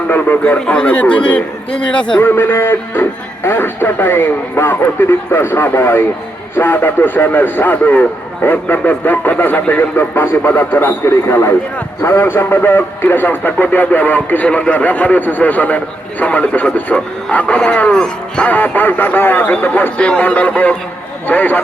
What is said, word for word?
Extra time বা অতিরিক্ত সময় সাদাত হোসেনের সাধু অত্যন্ত দক্ষতার সাথে কিন্তু বাঁশি বাজাচ্ছেন আজকের এই খেলায়। সাধারণ সম্পাদক ক্রীড়া সংস্থা কটিয়াদি এবং কিশোরগঞ্জ রেফারি অ্যাসোসিয়েশনের সম্মানিত সদস্য। আক্রমণ কিন্তু পশ্চিম মন্ডল সেই